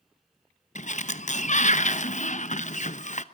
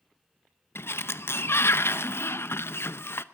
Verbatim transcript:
(no speech)